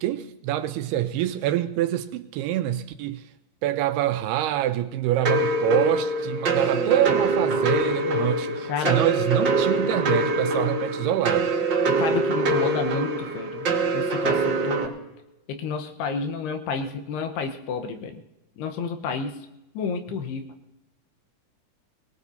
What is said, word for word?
quem dava esse serviço eram empresas pequenas que pegava rádio, pendurava no poste, mandava até uma fazenda, no rancho. Cara, senão eles não tinham internet, o pessoal realmente isolado. Sabe o que me incomoda muito, velho, nessa situação toda? É que nosso país não é um país, não é um país pobre, velho. Nós somos um país muito rico.